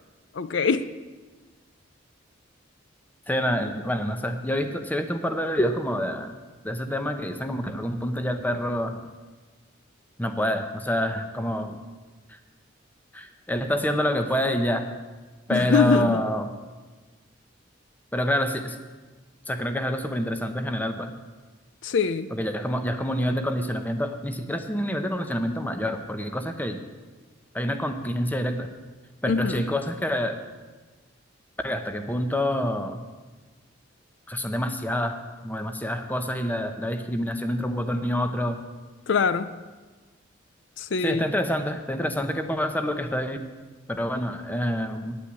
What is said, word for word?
Ok. Sí, no, bueno, no sé. Yo he visto, sí he visto un par de videos como de, de ese tema que dicen como que en algún punto ya el perro no puede. O sea, como él está haciendo lo que puede y ya. Pero, pero claro, sí, sí. O sea, creo que es algo súper interesante en general, pues. Porque ya Sí. es como, ya es como un nivel de condicionamiento, ni siquiera es un nivel de condicionamiento mayor, porque hay cosas que hay una contingencia directa. Pero sí hay Ujú. cosas que, verga, hasta qué punto, o sea, son demasiadas, como demasiadas cosas y la, la discriminación entre un botón y otro. Claro. Sí, está Sí. interesante, está interesante que pueda ser lo que está ahí. Pero bueno, eh,